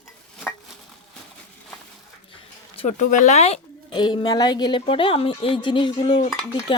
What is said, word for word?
ছোটবেলায় এই মেলায় গেলে পরে আমি এই জিনিসগুলোর দিকে